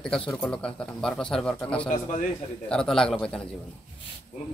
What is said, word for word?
টিকা শুরু করলো কাজ, তারা বারোটা সাড়ে বারোটা কাজ তারা তো লাগলো পয়সা না জীবন।